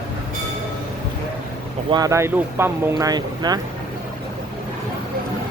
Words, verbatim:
บอกว่าได้ลูกปั้มวงในนะ